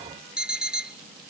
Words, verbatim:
(no speech)